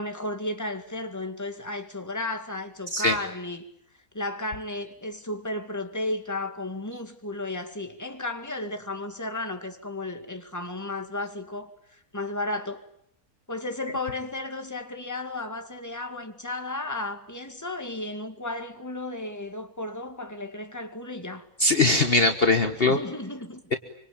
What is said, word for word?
mejor dieta del cerdo, entonces ha hecho grasa, ha hecho sí, carne, la carne es súper proteica, con músculo y así. En cambio, el de jamón serrano, que es como el, el jamón más básico, más barato, pues ese pobre cerdo se ha criado a base de agua hinchada a pienso y en un cuadrículo de dos por dos para que le crezca el culo y ya. sí, mira, por ejemplo.